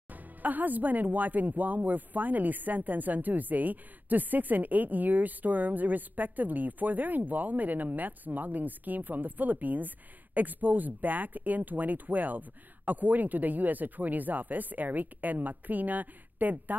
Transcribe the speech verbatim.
A husband and wife in Guam were finally sentenced on Tuesday to six and eight years terms respectively for their involvement in a meth smuggling scheme from the Philippines exposed back in twenty twelve. According to the U S Attorney's Office, Eric and Macrina Tedta